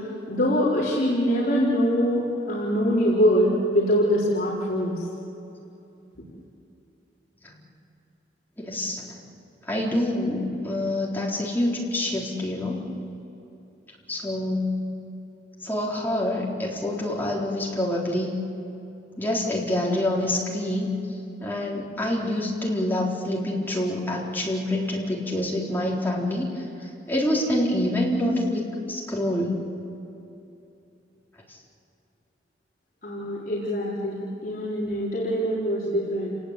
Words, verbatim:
though she never know, uh, known a world without the smartphones. Yes, I do. Uh, that's a huge shift, you know. So for her, a photo album is probably just a gallery on a screen. And I used to love flipping through actual printed pictures with my family. It was an event, not a quick scroll. Uh, exactly. Even in entertainment was different.